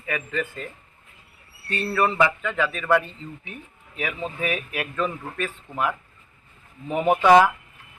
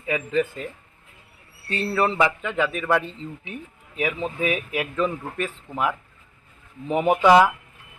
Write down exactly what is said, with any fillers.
অ্যাড্রেসে তিনজন বাচ্চা যাদের বাড়ি ইউপি, এর মধ্যে একজন রূপেশ কুমার, মমতা